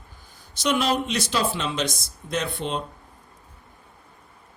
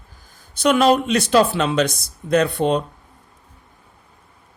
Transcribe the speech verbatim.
So now list of numbers. Therefore